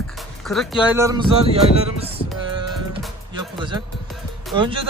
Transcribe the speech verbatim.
Kırık yaylarımız var. Yaylarımız e, yapılacak. Önceden